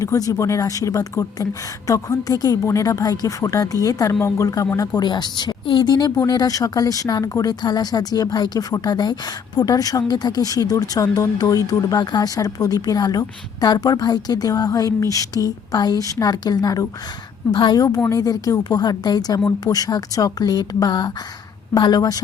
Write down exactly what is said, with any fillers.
দীর্ঘ জীবনের আশীর্বাদ করতেন। তখন থেকেই বোনেরা ভাইকে ফোঁটা দিয়ে তার মঙ্গল কামনা করে আসছে। এই দিনে বোনেরা সকালে স্নান করে থালা সাজিয়ে ভাইকে ফোঁটা দেয়। ফোঁটার সঙ্গে থাকে সিঁদুর, চন্দন, দই, দূর্বা ঘাস আর প্রদীপের আলো। তারপর ভাইকে দেওয়া হয় মিষ্টি, পায়েস, নারকেল নাড়ু। ভাইও বোনেদেরকে উপহার দেয়, যেমন পোশাক, চকলেট বা ভালোবাসা।